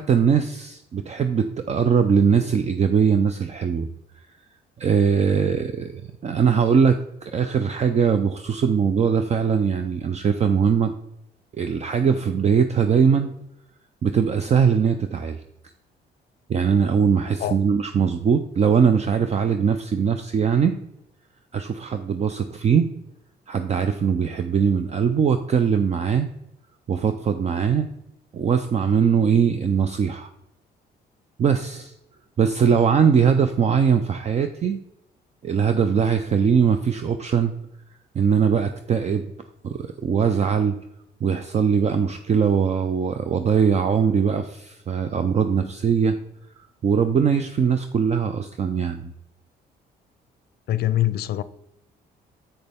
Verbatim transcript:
حتى الناس بتحب تقرب للناس الإيجابية، الناس الحلوة. آه، أنا هقول لك آخر حاجة بخصوص الموضوع ده، فعلا يعني أنا شايفها مهمة. الحاجة في بدايتها دايما بتبقى سهل إن هي تتعالج. يعني أنا أول ما أحس إن أنا مش مظبوط، لو أنا مش عارف أعالج نفسي بنفسي، يعني أشوف حد بثق فيه، حد عارف إنه بيحبني من قلبه، وأتكلم معاه وأفضفض معاه وأسمع منه إيه النصيحة. بس بس لو عندي هدف معين في حياتي، الهدف ده هيخليني مفيش اوبشن ان انا بقى اكتئب وازعل ويحصل لي بقى مشكلة و- و- واضيع عمري بقى في امراض نفسية، وربنا يشفي الناس كلها اصلا يعني. ده جميل بصراحة.